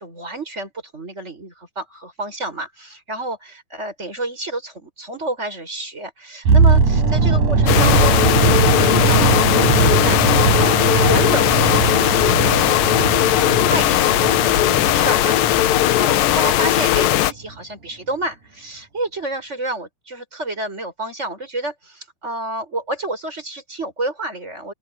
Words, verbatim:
完全不同的一个领域和方和方向嘛。然后呃，等于说一切都从从头开始学。那么在这个过程当中，原本后来发现，哎，自己好像比谁都慢，哎，这个让事就让我就是特别的没有方向。我就觉得，呃，我而且我做事其实挺有规划的一个人，我